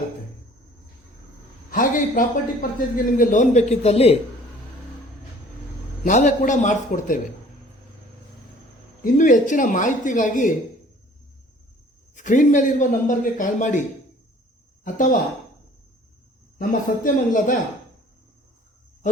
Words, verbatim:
ಹಾಗೆ ಈ ಪ್ರಾಪರ್ಟಿ ಪರ್ಚೇಸ್ಗೆ ನಿಮಗೆ ಲೋನ್ ಬೇಕಿತ್ತಲ್ಲಿ ನಾವೇ ಕೂಡ ಮಾಡಿಸ್ಕೊಡ್ತೇವೆ. ಇನ್ನೂ ಹೆಚ್ಚಿನ ಮಾಹಿತಿಗಾಗಿ ಸ್ಕ್ರೀನ್ ಮೇಲಿರುವ ನಂಬರ್ಗೆ ಕಾಲ್ ಮಾಡಿ ಅಥವಾ ನಮ್ಮ ಸತ್ಯಮಂಗಲದ